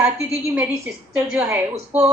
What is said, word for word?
चाहती थी कि मेरी सिस्टर जो है उसको